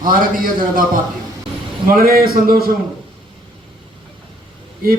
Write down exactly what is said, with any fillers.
Bharatiya Janata party. വളരെ സന്തോഷമുണ്ട്. ഈ